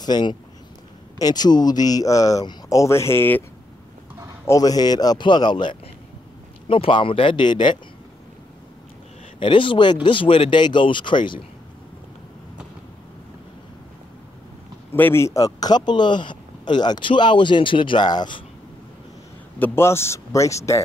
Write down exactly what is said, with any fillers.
thing into the uh, overhead overhead uh, plug outlet. No problem with that. Did that. Now this is where this is where the day goes crazy. Maybe a couple of uh, like two hours into the drive, the bus breaks down.